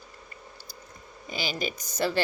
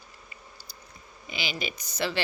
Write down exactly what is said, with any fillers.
and it's a very